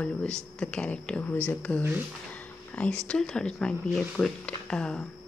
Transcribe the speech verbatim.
was the character who is a girl. I still thought it might be a good uh,